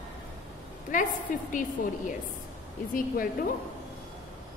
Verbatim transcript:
plus fifty-four years is equal to